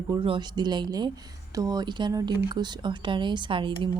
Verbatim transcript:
রস দিলাইলে তো এখানে ডিম কুচ ওটারে ছাড়ি দিমু